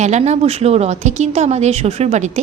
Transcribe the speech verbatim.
মেলা না বসলেও রথে কিন্তু আমাদের শ্বশুর বাড়িতে